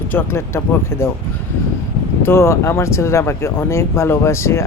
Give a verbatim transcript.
চকলেটটা পক্ষে দাও। তো আমার ছেলেরা আমাকে অনেক ভালোবাসে।